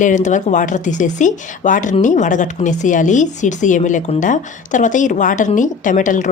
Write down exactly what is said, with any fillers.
లేనంత వరకు వాటర్ తీసేసి వాటర్ని వడగట్టుకునేసేయాలి, సీడ్స్ ఏమీ లేకుండా. తర్వాత ఈ వాటర్ని టమాటాలు